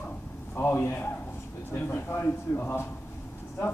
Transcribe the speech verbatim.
Oh yeah, it's different. Uh huh.